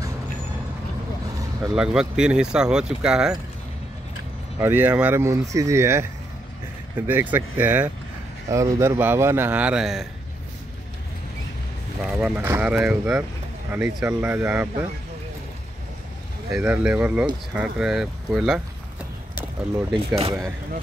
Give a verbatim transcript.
लगभग तीन हिस्सा हो चुका है और ये हमारे मुंशी जी हैं, देख सकते हैं। और उधर बाबा नहा रहे हैं, बाबा नहा रहे हैं, उधर पानी चल रहा है जहाँ पे। इधर लेबर लोग छांट रहे हैं कोयला और लोडिंग कर रहे हैं।